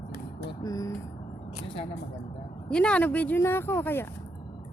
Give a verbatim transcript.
Mm. Yun sana maganda. Yun na, nag-video na ako kaya.